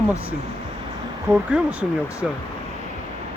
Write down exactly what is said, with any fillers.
Korkuyor musun yoksa?